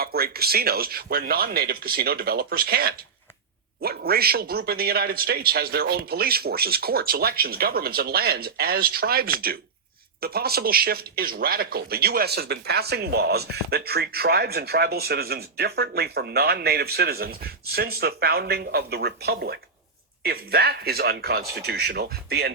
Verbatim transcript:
operate casinos where non-native casino developers can't? What racial group in the United States has their own police forces, courts, elections, governments, and lands as tribes do? The possible shift is radical. The U S has been passing laws that treat tribes and tribal citizens differently from non-native citizens since the founding of the Republic. If that is unconstitutional, the